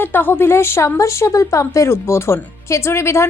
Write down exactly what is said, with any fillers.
তহবিলের সাবমার্সিবল পাম্পের উদ্বোধন। খেজুরি বিধান